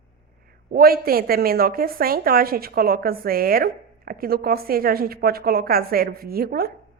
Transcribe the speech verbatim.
O oitenta é menor que cem, então a gente coloca zero. Aqui no quociente a gente pode colocar zero vírgula.